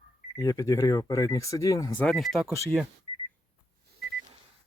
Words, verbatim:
Є підігріви передніх сидінь, задніх також є.